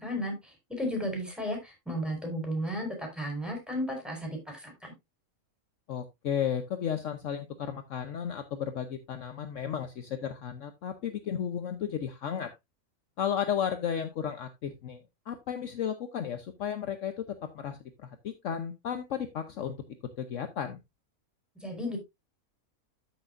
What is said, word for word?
tangan, itu juga bisa ya membantu hubungan tetap hangat tanpa terasa dipaksakan. Oke, kebiasaan saling tukar makanan atau berbagi tanaman memang sih sederhana, tapi bikin hubungan tuh jadi hangat. Kalau ada warga yang kurang aktif nih, apa yang bisa dilakukan ya supaya mereka itu tetap merasa diperhatikan tanpa dipaksa untuk ikut kegiatan? Jadi